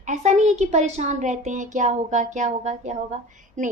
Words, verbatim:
ऐसा नहीं है कि परेशान रहते हैं क्या होगा क्या होगा क्या होगा, नहीं,